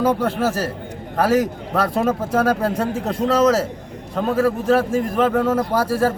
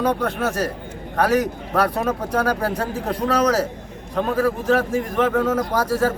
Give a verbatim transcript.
નો પ્રશ્ન છે. ખાલી બારસો ને પચાસના પેન્શનથી કશું ના વળે. સમગ્ર ગુજરાતની વિધવા બહેનોને પાંચ હજાર